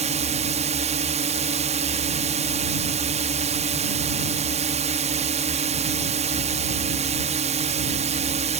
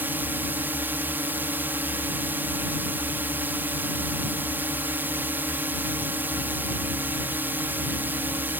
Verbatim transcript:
(no speech)